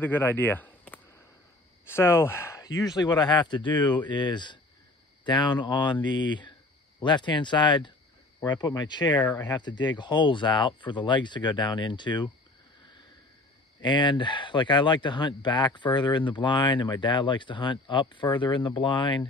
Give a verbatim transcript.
A good idea. So usually what I have to do is down on the left hand side where I put my chair, I have to dig holes out for the legs to go down into. And like I like to hunt back further in the blind, and my dad likes to hunt up further in the blind.